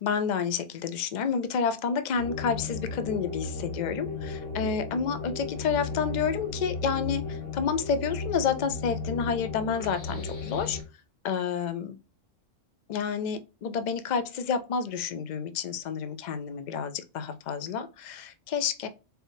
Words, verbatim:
Ben de aynı şekilde düşünüyorum ama bir taraftan da kendimi kalpsiz bir kadın gibi hissediyorum. Eee, ama öteki taraftan diyorum ki, yani, tamam seviyorsun da zaten sevdiğine hayır demen zaten çok zor. Emm, yani, bu da beni kalpsiz yapmaz düşündüğüm için sanırım kendimi birazcık daha fazla. Keşke